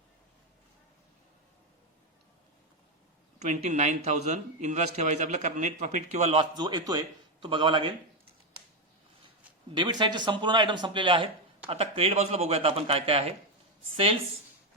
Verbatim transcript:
Twenty nine thousand invest ठेवायचं आपल्याला, कारण नेट प्रॉफिट किंवा लॉस जो येतोय तो बघावा लागेल. डेबिट साईडचे संपूर्ण आयटम संपलेले आहेत. आता क्रेडिट बाजूला बघूयात आपण काय काय आहे. सेल्स